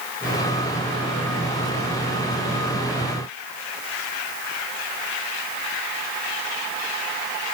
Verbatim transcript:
(no speech)